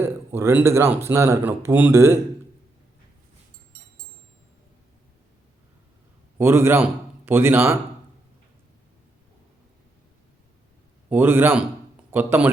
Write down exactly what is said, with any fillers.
ஒரு ரெண்டு கிராம் சின்னதாக நறுக்கணும் பூண்டு, ஒரு கிராம் புதினா, ஒரு கிராம் கொத்தமல்லி